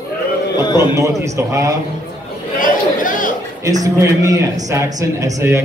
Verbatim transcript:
I'm from Northeast Ohio. Instagram me at Saxon, S A X.